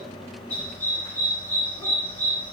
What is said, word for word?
(no speech)